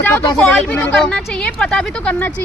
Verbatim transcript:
जाओ तो कॉल भी तो करना चाहिए, पता भी तो करना चाहिए।